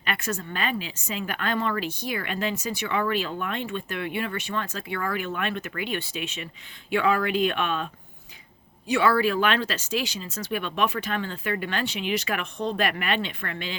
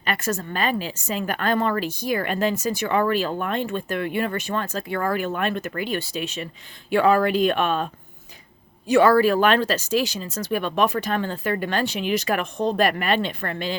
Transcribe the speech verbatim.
acts as a magnet, saying that I'm already here, and then since you're already aligned with the universe you want, it's like you're already aligned with the radio station. You're already, uh, you're already aligned with that station, and since we have a buffer time in the third dimension, you just gotta hold that magnet for a minute.